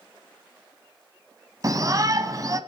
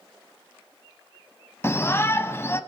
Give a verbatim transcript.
(no speech)